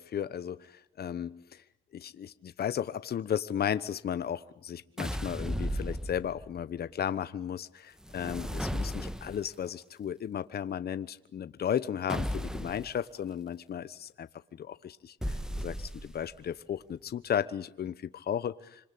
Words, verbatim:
für. Also, ähm, ich ich ich weiß auch absolut, was du meinst, dass man auch sich manchmal irgendwie vielleicht selber auch immer wieder klarmachen muss, ähm, es muss nicht alles, was ich tue, immer permanent 'ne Bedeutung haben für die Gemeinschaft, sondern manchmal ist es einfach, wie du auch richtig gesagt hast mit dem Beispiel der Frucht, 'ne Zutat, die ich irgendwie brauche.